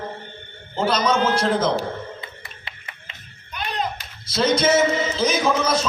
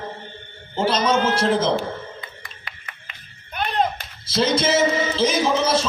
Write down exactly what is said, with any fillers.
ওটা আমার উপর ছেড়ে দাও। সেইটে এই ঘটনা